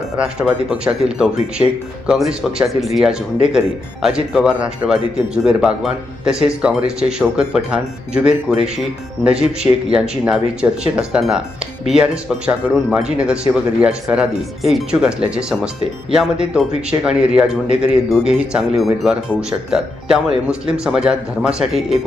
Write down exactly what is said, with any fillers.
राष्ट्रवादी पक्षातील तौफिक शेख, काँग्रेस पक्षातील रियाज हुंडेकरी, अजित पवार राष्ट्रवादीतील जुबेर बागवान तसेच काँग्रेसचे शौकत पठाण, जुबेर कुरेशी, नजीब शेख यांची नावे चर्चेत असताना बीआरएस पक्षाकडून माजी नगरसेवक रियाज खरादी हे इच्छुक असल्याचे समजते। यामध्ये तौफिक शेख आणि रियाज हुंडेकरी हे दोघेही चांगले उमेदवार होऊ शकतात। त्यामुळे मुस्लिम समाजात धर्मासाठी एक